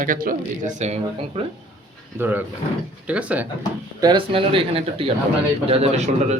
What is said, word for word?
ক্ষেত্রে এই যে সেম এরকম করে ধরে রাখবেন, ঠিক আছে। টেরেস ম্যানুয়ালি এখানে একটা টিকার আপনার এই যাদের শোল্ডারের